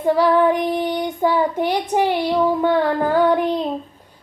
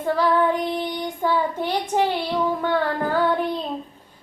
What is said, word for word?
સવારી સાથે છે ઉમા નારી,